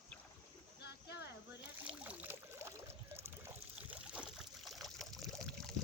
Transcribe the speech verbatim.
केव्हा बऱ्याच